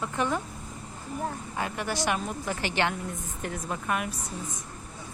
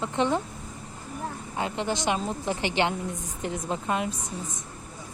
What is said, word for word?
Bakalım. Arkadaşlar mutlaka gelmenizi isteriz. Bakar mısınız?